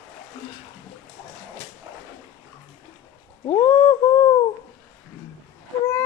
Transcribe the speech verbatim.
Woohoo!